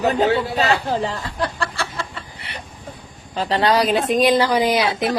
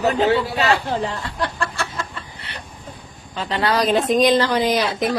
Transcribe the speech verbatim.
Doon na po ka. Wala. Patalawa, ginasingil na ko na ya.